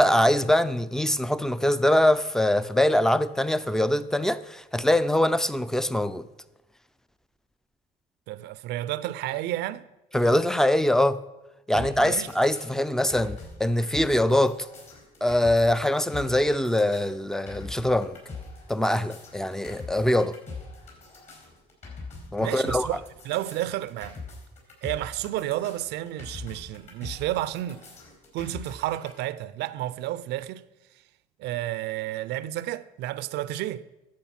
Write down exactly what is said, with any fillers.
عايز بقى نقيس نحط المقياس ده بقى في في باقي الالعاب التانية، في الرياضات التانية، هتلاقي ان هو نفس المقياس موجود. في في الرياضات الحقيقية يعني. في الرياضات الحقيقية اه. يعني انت عايز ماشي. عايز تفهمني مثلا ان في رياضات، آه حاجة مثلا زي ال- ال- الشطرنج. طب ما اهلا يعني رياضة. هو كل ماشي، بس ده. هو في الاول وفي الاخر ما هي محسوبه رياضه، بس هي مش مش مش رياضه عشان كونسبت الحركه بتاعتها. لا، ما هو في الاول وفي الاخر آه لعبه ذكاء، لعبه استراتيجيه.